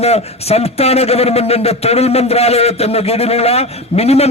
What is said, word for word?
സംസ്ഥാന ഗവൺമെന്റിന്റെ തൊഴിൽ മന്ത്രാലയത്തിന് കീഴിലുള്ള മിനിമം